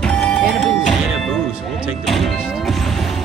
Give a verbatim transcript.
And a boost. And a boost. We'll take the boost.